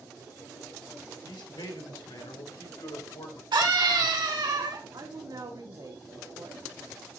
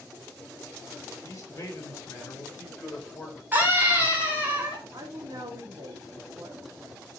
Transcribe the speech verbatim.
He's made in this manner will keep you at a port. I will now relate what